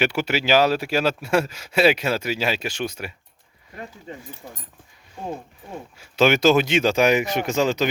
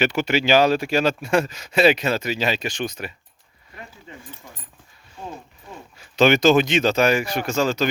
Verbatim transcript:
Питку три дня, але таке на, яке на три дня, яке шустре. Третій день, О, о. То від того діда, так, якщо казали, то